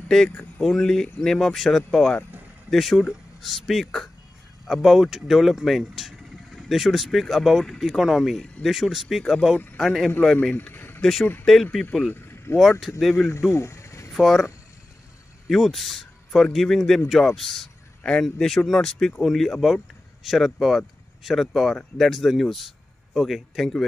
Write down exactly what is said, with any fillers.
take only name of Sharad Pawar. They should speak about development. They should speak about economy. They should speak about unemployment. They should tell people what they will do for youths, for giving them jobs. And they should not speak only about Sharad Pawar. Sharad Pawar. That's the news. Okay, thank you very much.